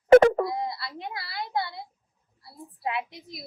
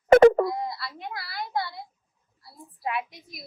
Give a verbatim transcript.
അങ്ങനെ ആയതാണ്. അങ്ങനെ സ്ട്രാറ്റജി